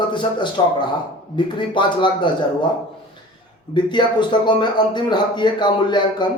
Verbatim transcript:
प्रतिशत स्टॉक रहा, बिक्री पाँच लाख दस हजार हुआ। वित्तीय पुस्तकों में अंतिम रहतिये का मूल्यांकन